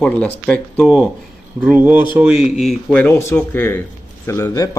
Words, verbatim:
por el aspecto rugoso y, y cueroso que se les ve.